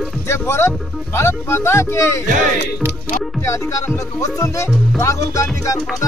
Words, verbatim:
జై భారత్, భారత్ మాతా కీ జై. అధికారంలోకి వస్తుంది రాహుల్ గాంధీ గారు.